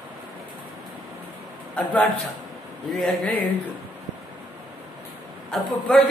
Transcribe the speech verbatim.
அட்வான்ஸா இது ஏற்கனவே இருக்கு. அப்போ